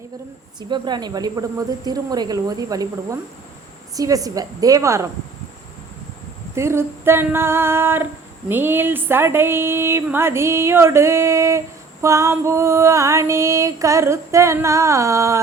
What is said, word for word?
அனைவரும் சிவபிரானை வழிபடும்போது திருமுறைகள் ஓதி வழிபடுவோம். சிவசிவ தேவாரம். திருத்தனார் நீல் சடை மதியொடு பாம்பு அணி கருத்தனார்